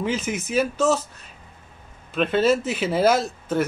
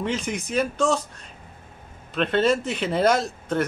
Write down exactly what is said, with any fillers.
mil seiscientos, preferente y general tres